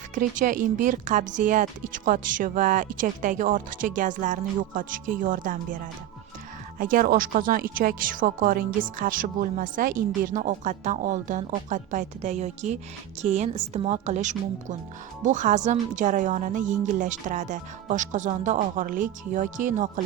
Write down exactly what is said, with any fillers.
fikricha imbir qabziyat, ich qotishi va ichakdagi ortiqcha gazlarni yo'qotishga yordam beradi. Agar oshqozon ichak shifokoringiz qarshi bo'lmasa, imbirni ovqatdan oldin, ovqat paytida yoki keyin iste'mol qilish mumkin. Bu hazm jarayonini yengillashtiradi, oshqozonda og'irlik yoki noqulay